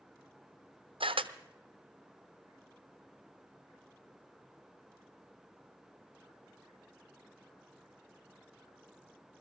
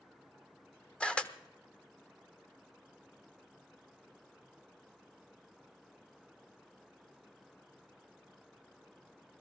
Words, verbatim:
(no speech)